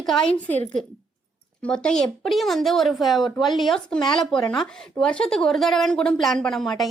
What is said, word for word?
Coins இருக்குது. மொத்தம் எப்படியும் வந்து ஒரு டுவெல் இயர்ஸ்க்கு மேலே போகிறேன்னா வருஷத்துக்கு ஒரு தடவைன்னு கூட பிளான் பண்ண மாட்டேன்.